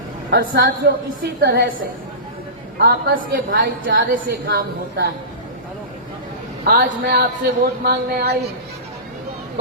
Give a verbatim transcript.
और साथियों, इसी तरह से आपस के भाईचारे से काम होता है। आज मैं आपसे वोट मांगने आई हूं।